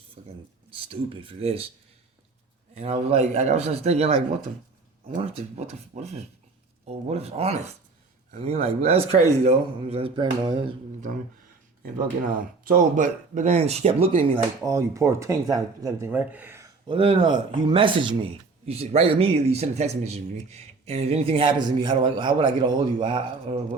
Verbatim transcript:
fucking stupid for this. And I was like, I was just thinking, like, what the, I wonder if, the, what the, what if it's, or what if it's honest? I mean, like, that's crazy, though. I mean, that's paranoid. And fucking, uh, so, but, but then she kept looking at me like, oh, you poor thing, type everything, right? Well, then, uh, you messaged me. You said, right immediately, you sent a text message to me. And if anything happens to me, how do I, how would I get a hold of you? How,